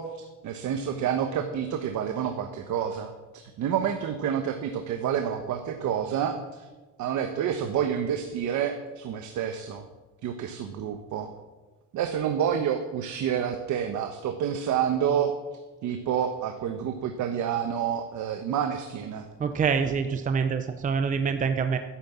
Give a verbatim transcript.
nel senso che hanno capito che valevano qualche cosa. Nel momento in cui hanno capito che valevano qualche cosa, hanno detto: io adesso voglio investire su me stesso più che sul gruppo. Adesso non voglio uscire dal tema, sto pensando tipo a quel gruppo italiano, eh, Maneskin. Ok, sì, giustamente, sono venuti in mente anche a me.